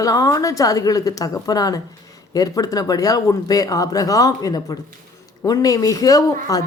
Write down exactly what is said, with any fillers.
முதலான ஜாதிகளுக்கு தகப்பனான ஏற்படுத்தினபடியால் உன் பேர் ஆபிரகாம் எனப்படும். உன்னை மிகவும்